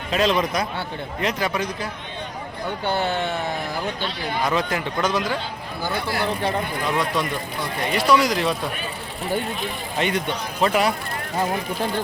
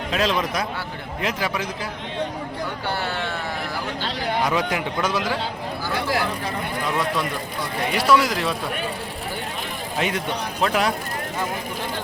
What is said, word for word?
ಕಡೆಯಲ್ಲ ಬರುತ್ತಾ? ಏನು ವ್ಯಾಪಾರ ಇದಕ್ಕೆ? ಅರವತ್ತೆಂಟು ಕೊಡೋದು ಬಂದರೆ ಅರವತ್ತೊಂದು. ಓಕೆ, ಎಷ್ಟು ತೊಗೊಂಡಿದ್ರಿ ಇವತ್ತು? ಐದಿದ್ದು ಕೊಟ್ರಾ?